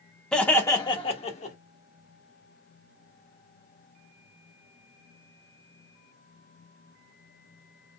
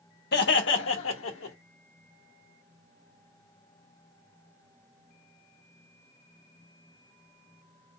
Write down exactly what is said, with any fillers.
(no speech)